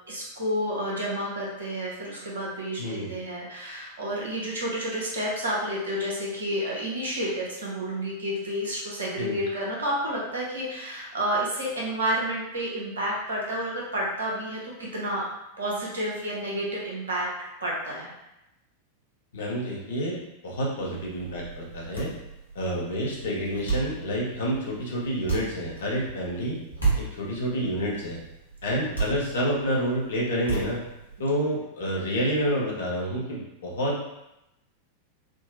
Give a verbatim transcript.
इसको अ, जमा करते हैं, फिर उसके बाद बेच हुँ, देते हैं। और ये जो छोटे-छोटे स्टेप्स आप लेते हो, जैसे कि अ, इनिशिएटिव्स मैं बोलूँगी कि वेस्ट को सेग्रीगेट हुँ। करना, तो आपको लगता है कि अ, इससे एनवायरनमेंट पे इम्पैक्ट पड़ता है, और अगर पड़ता भी है तो कितना पॉजिटिव या नेगेटिव इम्पैक्ट पड़ता है? मैम देखिए, बहुत पॉज़िटिव इम्पैक्ट पड़ता है। अ, वेस्ट सेग्रीगेशन लाइक हम छोटी-छोटी यूनिट्स हैं, हर एक फैमिली एक छोटी-छोटी यूनिट्स है एंड अगर सब अपना रोल प्ले करेंगे ना, तो अ, रियली में मैं बता रहा हूँ कि बहुत